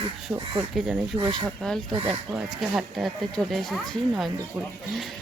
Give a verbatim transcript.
সকলকে জানাই শুভ সকাল। তো দেখো আজকে হাঁটতে হাঁটতে চলে এসেছি নরেন্দ্রপুরে।